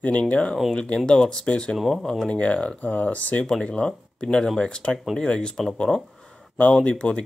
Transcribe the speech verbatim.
இது நீங்கள் உங்களுக்கு எந்த ஒர்க் ஸ்பேஸ் வேணுமோ அங்கே நீங்கள் சேவ் பண்ணிக்கலாம். பின்னாடி நம்ம எக்ஸ்ட்ராக்ட் பண்ணி இதை யூஸ் பண்ண போகிறோம். நான் வந்து இப்போதைக்கு